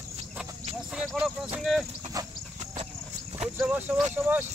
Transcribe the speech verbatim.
Crossing এ করো, crossing এ। Good, shabash, shabash, shabash.